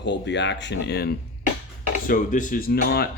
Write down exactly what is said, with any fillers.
hold the action in. So this is not